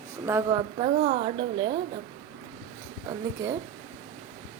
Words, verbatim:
నాకు అంతగా ఆడడంలే నాకు అందుకే